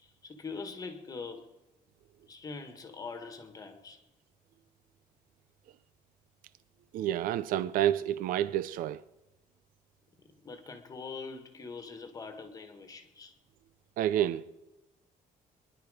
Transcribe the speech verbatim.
So curious like uh, students order sometimes. Yeah, and sometimes it might destroy. But controlled chaos is a part of the innovations. Again,